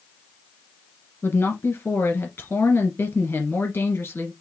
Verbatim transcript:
but not before it had torn and bitten him more dangerously